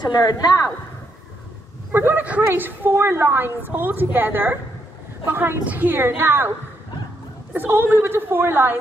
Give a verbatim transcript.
to learn now. We're going to create four lines all together behind here now. Let's all move into four lines.